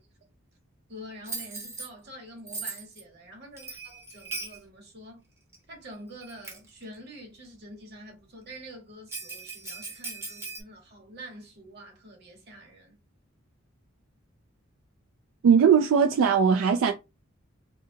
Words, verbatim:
歌，然后也是照照一个模板写的。然后呢，它整个怎么说？它整个的旋律就是整体上还不错，但是那个歌词，我去，你要是看那个歌词，真的好烂俗啊，特别吓人。你这么说起来，我还想